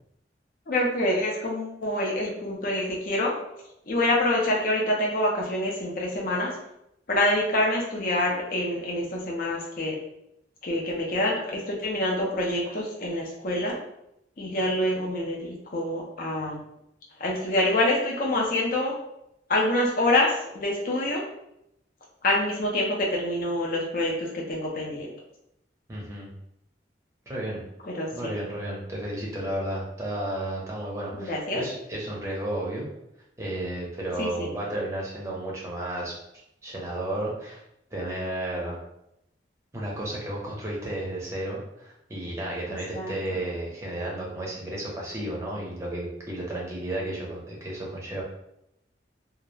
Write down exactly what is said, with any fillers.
Creo que es como el, el punto en el que quiero y voy a aprovechar que ahorita tengo vacaciones en tres semanas para dedicarme a estudiar en, en estas semanas que, que, que me quedan. Estoy terminando proyectos en la escuela y ya luego me dedico a, a estudiar. Igual estoy como haciendo algunas horas de estudio al mismo tiempo que termino los proyectos que tengo pendientes. Ujú. Re bien, Pero re bien, sí, re bien. Te felicito, la verdad. Está, está muy bueno. Es, gracias. es un riesgo obvio, eh, Sí, pero va a sí. terminar siendo mucho más llenador tener una cosa que vos construiste desde cero y nada, que también te Exacto. esté generando como ese ingreso pasivo, ¿no? Y lo que, y la tranquilidad que ello, con- que eso conlleva.